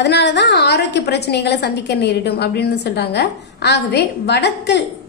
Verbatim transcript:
அதனாலதான் ஆரோக்கிய பிரச்சனைகளை சந்திக்க நேரிடும் அப்படின்னு சொல்றாங்க. ஆகவே வடக்கில்